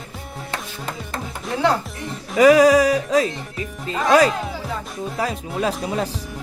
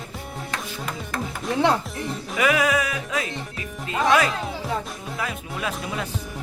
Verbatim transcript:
Yan na. Eh, eh, eh. fifty. Ay! Two times. Lumulas, lumulas.